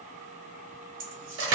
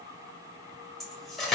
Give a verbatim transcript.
(no speech)